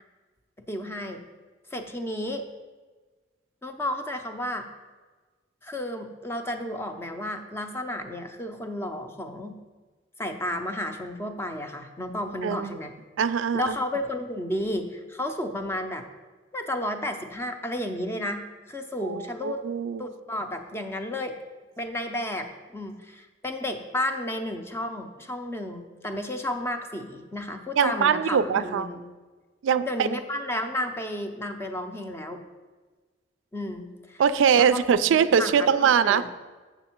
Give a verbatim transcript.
ติวให้เสร็จทีนี้น้องปอเข้าใจคำว่าคือเราจะดูออกแม้ว่าลักษณะเนี่ยคือคนหล่อของสายตามหาชนทั่วไปอะค่ะน้องตอมคนนึกออกใช่ไหมอ่าฮะแล้วเขาเป็นคนหุ่นดีเขาสูงประมาณแบบน่าจะร้อยแปดสิบห้าอะไรอย่างนี้เลยนะคือสูงชะลูดตุดบอดแบบอย่างนั้นเลยเป็นในแบบอืมเป็นเด็กปั้นในหนึ่งช่องช่องหนึ่งแต่ไม่ใช่ช่องมากสีนะคะพูดยังปั้นอยู่ปะคะยังเดี๋ยวนี้ไม่ปั้นแล้วนางไปนางไปร้องเพลงแล้วอืมโอเคเดี๋ยวชื่อเดี๋ยวชื่อต้องมานะ